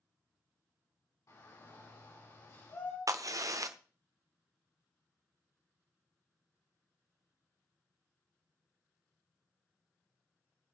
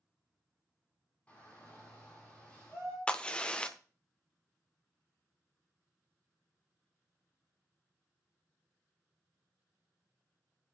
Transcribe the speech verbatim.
(no speech)